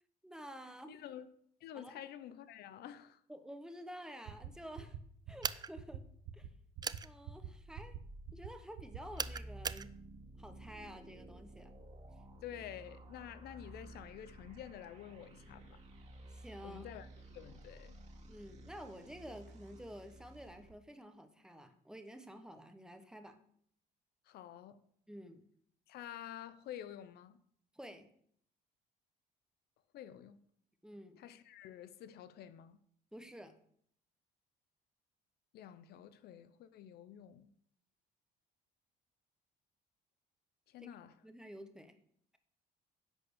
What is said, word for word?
那你怎么你怎么猜这么快呀？我我不知道呀，就嗯，还我觉得还比较那个好猜啊，这个东西。对，那那你再想一个常见的来问我一下吧，我们再行，来问。对，嗯，那我这个可能就相对来说非常好猜了，我已经想好了，你来猜吧。好，嗯，他会游泳吗？会，会游泳。他嗯，是四条腿吗？不是，两条腿会游泳。天这个和呐，它有腿。